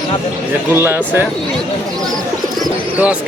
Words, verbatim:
যে গুল্লা আছে। তো আজকে